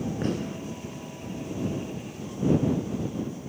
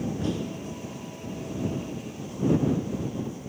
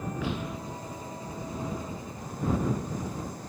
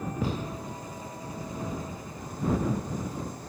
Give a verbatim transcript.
(no speech)